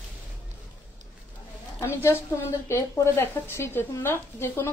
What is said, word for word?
আমি জাস্ট তোমাদেরকে পরে দেখাচ্ছি যে তোমরা যে কোনো